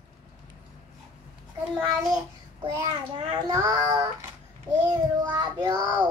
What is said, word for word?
Kenali kue anak no, biru abio.